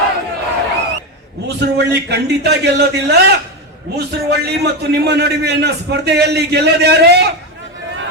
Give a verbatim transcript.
ಊಸರವಳ್ಳಿ ಖಂಡಿತ ಗೆಲ್ಲೋದಿಲ್ಲ. ಊಸರವಳ್ಳಿ ಮತ್ತು ನಿಮ್ಮ ನಡುವಿನ ಸ್ಪರ್ಧೆಯಲ್ಲಿ ಗೆಲ್ಲೋದ್ಯಾರು?